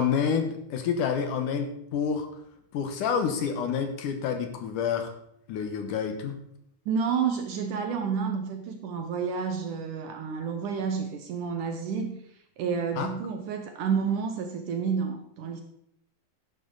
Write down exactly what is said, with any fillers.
en Inde, est-ce que tu es allé en Inde pour, pour ça ou c'est en Inde que tu as découvert le yoga et tout? Non, j- j'étais allée en Inde en fait plus pour un voyage, euh, un long voyage. J'ai fait six mois en Asie et euh, du coup Ah, en fait, à un moment, ça s'était mis dans, dans